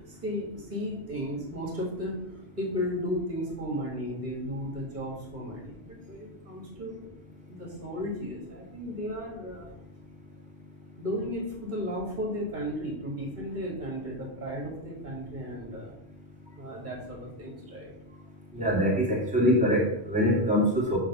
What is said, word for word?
See, see things. Most of the people do things for money. They do the jobs for money. But when it comes to the soldiers, I think they are uh, doing it for the love for their country, to defend their country, the pride of their country, and uh, uh, that sort of things, right? Yeah, that is actually correct when it comes to